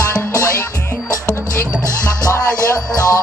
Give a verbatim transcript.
ป่วยกินพริกมะกอกเยอะ